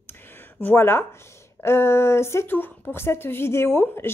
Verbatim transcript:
Voilà, euh, c'est tout pour cette vidéo.